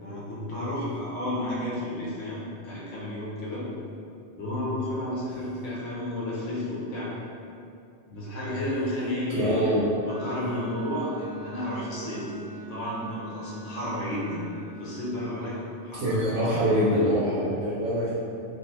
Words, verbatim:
انا كنت هروح اقعد معاه كده في البيت فاهم، آه، كام يوم كده، اللي هو انا بصراحه سافرت كده فاهم ولفلفت وبتاع. بس الحاجه الوحيده اللي مخليني اه. اتهرب من الموضوع ان انا هروح في الصيف. طبعا الامارات اصلا حر جدا، وفي الصيف بقى هناك حر. هي اه حر جدا، اه حر بطريقة وحشة.